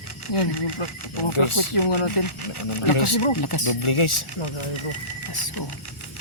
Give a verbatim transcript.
Yan, yung pumapakot yung ano natin. Lakas bro. Lakas. Doble guys. Lakas bro.